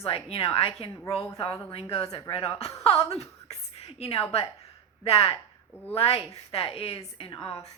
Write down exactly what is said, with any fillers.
like, you know, I can roll with all the lingos. I've read all, all the books, you know, but that life that is in all